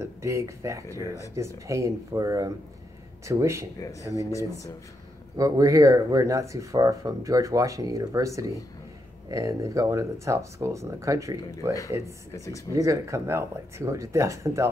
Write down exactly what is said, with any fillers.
A big factor, like just paying for um, tuition. Yes, I mean, expensive. It's well, we're here. We're not too far from George Washington University, and they've got one of the top schools in the country. But it's, it's expensive. You're going to come out like two hundred thousand dollars.